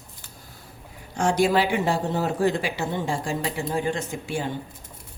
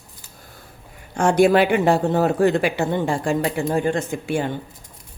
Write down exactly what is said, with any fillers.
ആദ്യമായിട്ട് ഉണ്ടാക്കുന്നവർക്കും ഇത് പെട്ടെന്ന് ഉണ്ടാക്കാൻ പറ്റുന്ന ഒരു റെസിപ്പിയാണ്.